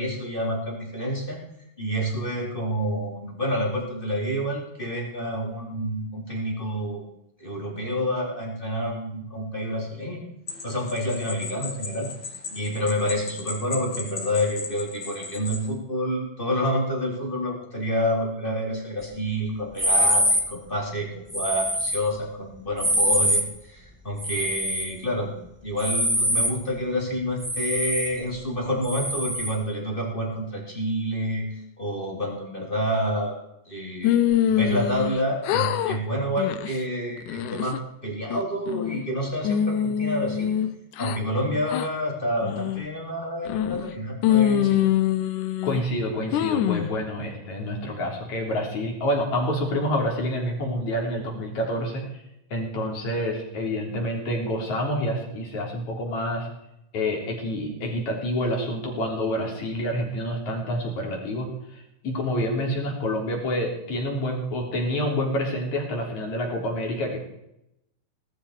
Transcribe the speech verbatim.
Eso ya marcar diferencia y eso es como, bueno, a las puertas de la vida igual, que venga un, un técnico europeo a, a entrenar a un, a un país brasileño, o sea, un país latinoamericano en general. Y, pero me parece súper bueno porque en verdad yo creo que por el bien del fútbol, todos los amantes del fútbol nos gustaría volver a ver ese Brasil con regates, con pases, con jugadas preciosas, con buenos goles. Aunque, claro, igual me gusta que Brasil no esté en su mejor momento porque cuando le toca jugar contra Chile o cuando en verdad eh, ves la Mm, tabla, en- es bueno igual mm, que esté más peleado todo y que no sea siempre Argentina-Brasil. mm, Aunque Colombia ahora está bastante mm, bien en la eliminatoria, ¿eh? Nada que decir. mm, Coincido, coincido. Pues mm. bueno, este, en nuestro caso que Brasil, bueno, ambos sufrimos a Brasil en el mismo mundial en el dos mil catorce, entonces evidentemente gozamos y, as- y se hace un poco más eh, equi- equitativo el asunto cuando Brasil y Argentina no están tan superlativos. Y como bien mencionas, Colombia pues tiene un buen o tenía un buen presente hasta la final de la Copa América,